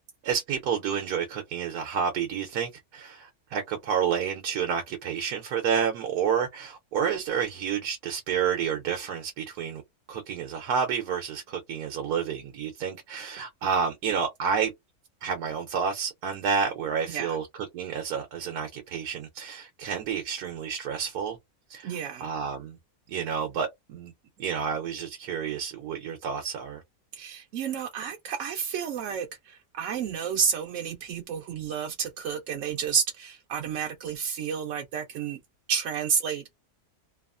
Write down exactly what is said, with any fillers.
As people do enjoy cooking as a hobby, do you think that could parlay into an occupation for them? Or or is there a huge disparity or difference between cooking as a hobby versus cooking as a living? Do you think, um, you know, I have my own thoughts on that where I Yeah. feel cooking as a as an occupation can be extremely stressful. Yeah. Um, you know, but mm, you know, I was just curious what your thoughts are. You know, I k I feel like I know so many people who love to cook, and they just automatically feel like that can translate